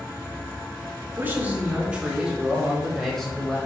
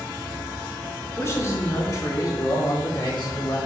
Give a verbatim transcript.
Bushes and young trees grow along the banks of the Rappahannock.